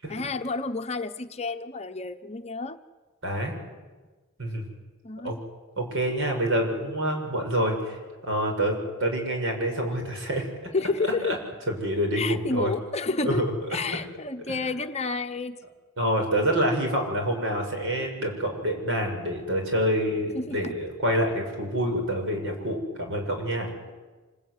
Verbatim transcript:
À đúng rồi, đúng rồi, mùa hai là Si Chen, đúng rồi, giờ cũng mới nhớ. Đấy. Đó. O- ok nhá, bây giờ cũng uh, muộn rồi. Ờ, tớ tớ đi nghe nhạc đây xong rồi tớ sẽ chuẩn bị để đi ngủ Đi thôi. ngủ. Ừ. Ok, good night. Rồi, tớ rất là hy vọng là hôm nào sẽ được cậu đệm đàn để tớ chơi, để quay lại cái thú vui của tớ về nhạc cụ. Cảm ơn cậu nha.